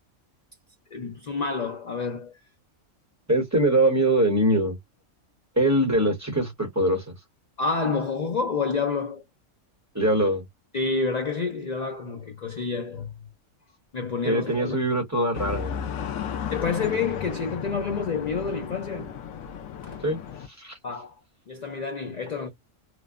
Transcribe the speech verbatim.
Eh, Pues un malo, a ver. Este me daba miedo de niño. El de las chicas superpoderosas. Ah, ¿el mojojojo o el diablo? El diablo. Sí, ¿verdad que sí? Sí, daba como que cosilla. Me ponía Eh, los tenía su pelos. vibra toda rara. ¿Te parece bien que el siguiente tema hablemos de miedo de la infancia? Sí. Ah, ya está mi Dani. Ahí está.